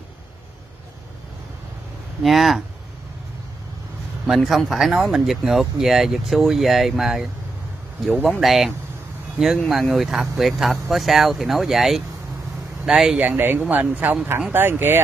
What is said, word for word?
nha. Mình không phải nói mình giật ngược về giật xuôi về mà vụ bóng đèn, nhưng mà người thật việc thật có sao thì nói vậy. Đây dàn điện của mình xong thẳng tới bên kia.